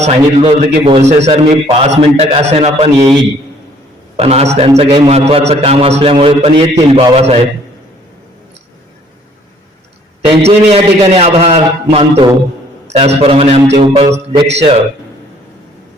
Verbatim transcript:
सांगितलं होतं की बोरसे सर मी पाच मिनिटं का असेना पण येईल, पण आज त्यांचं काही महत्वाचं काम असल्यामुळे पण येतील बाबासाहेब. त्यांचे मी या ठिकाणी आभार मानतो. त्याचप्रमाणे आमचे उपाध्यक्ष